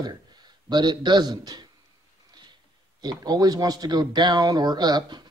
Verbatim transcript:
but it doesn't. It always wants to go down or up